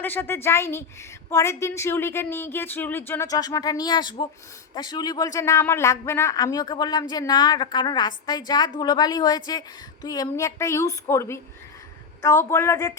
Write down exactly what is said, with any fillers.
আমাদের সাথে যায়নি। পরের দিন শিউলিকে নিয়ে গিয়ে শিউলির জন্য চশমাটা নিয়ে আসবো। তা শিউলি বলছে না আমার লাগবে না। আমি ওকে বললাম যে না, কারণ রাস্তায় যা ধুলোবালি হয়েছে তুই এমনি একটা ইউজ করবি। তা ও বললো যে